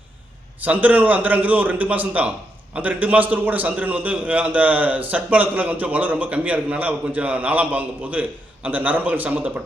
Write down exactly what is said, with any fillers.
சந்திரன் அந்தரங்கிறது ஒரு ரெண்டு மாதம் தான். அந்த ரெண்டு மாதத்துல கூட சந்திரன் வந்து அந்த சட்பலத்தில் கொஞ்சம் வலு ரொம்ப கம்மியாக இருக்கனால அவர் கொஞ்சம் நாலாம் பாங்கும் போது அந்த நரம்புகள் சம்மந்தப்பட்ட